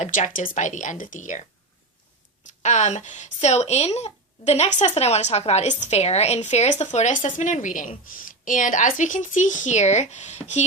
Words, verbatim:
objectives by the end of the year. Um, so in the next test that I want to talk about is FAIR, and FAIR is the Florida Assessment in Reading. And as we can see here, he